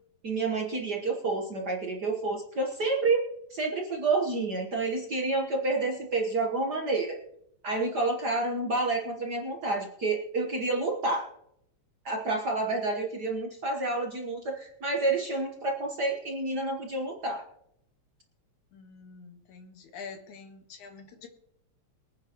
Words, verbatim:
E minha mãe queria que eu fosse, meu pai queria que eu fosse, porque eu sempre, sempre fui gordinha. Então eles queriam que eu perdesse peso de alguma maneira. Aí me colocaram no balé contra a minha vontade, porque eu queria lutar. Pra falar a verdade, eu queria muito fazer aula de luta, mas eles tinham muito preconceito que menina não podia lutar. Hum, entendi. É, tem, tinha muito de...